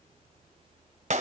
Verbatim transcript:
(no speech)